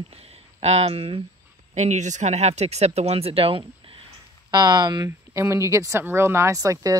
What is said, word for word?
Um, and you just kind of have to accept the ones that don't. Um, and when you get something real nice like this,